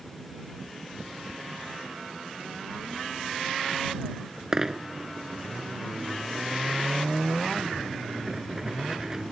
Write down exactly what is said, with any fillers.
(no speech)